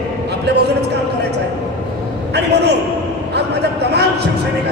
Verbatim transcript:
आपल्या बाजूनेच काम करायचं आहे. आणि म्हणून आज माझ्या तमाम शिवसैनिक